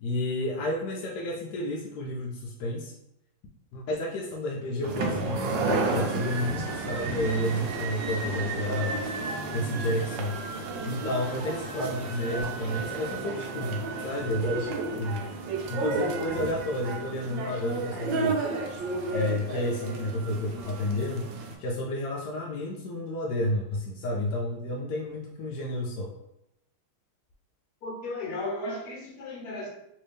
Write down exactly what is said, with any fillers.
E aí eu comecei a pegar esse interesse por livro de suspense. Mas a questão do R P G eu gosto muito. Então, eu tenho esse quadro de zero também, só que eu sou de tudo, sabe? Eu gosto de tudo. Inclusive coisa aleatória, eu tô lendo uma agora, é, que é esse que eu tô aprendendo, que é sobre relacionamentos no mundo moderno, assim, sabe? Então, eu não tenho muito que um gênero só. Pô, que legal, eu acho que isso que é interessante.